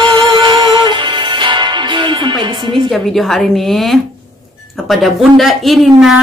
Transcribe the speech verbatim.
Sampai di sini saja video hari ini kepada Bunda Irina.